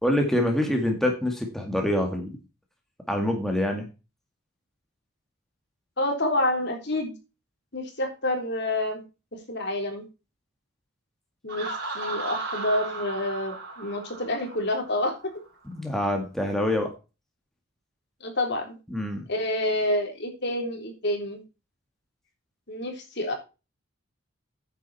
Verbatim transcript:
بقول لك ايه، مفيش ايفنتات نفسك تحضريها في ال... على المجمل يعني. اه طبعا اكيد. نفسي احضر آه، كأس العالم. نفسي احضر آه، ماتشات الاهلي كلها طبعا. آه، انت اهلاويه بقى. آه، طبعا. امم. آه، ايه تاني ايه تاني نفسي